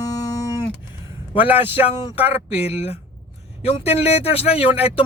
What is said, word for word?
wala siyang carpel, yung ten liters na yun ay